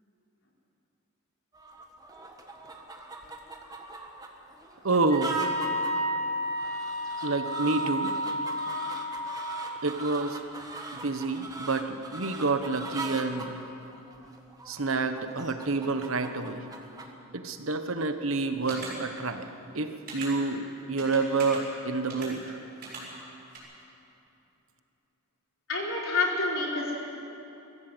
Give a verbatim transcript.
Oh, like me too. It was busy, but we got lucky and snagged a table right away. It's definitely worth a try if you you're ever in the mood. I might have to make a